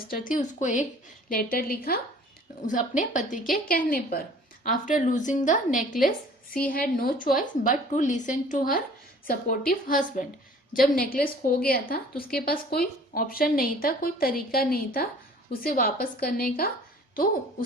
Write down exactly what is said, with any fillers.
Sister थी, उसको एक लेटर लिखा उस अपने पति के कहने पर। After losing the necklace she had no choice but to listen to her supportive husband. जब नेकलेस खो गया था तो उसके पास कोई ऑप्शन नहीं था, कोई तरीका नहीं था उसे वापस करने का, तो